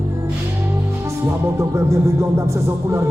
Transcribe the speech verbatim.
Słabo to pewnie wygląda przez okular.